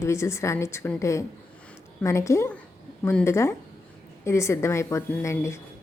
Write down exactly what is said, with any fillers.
Whistles రానిచ్చుకుంటే మనకి ముందుగా ఇది సిద్ధమైపోతుందండి.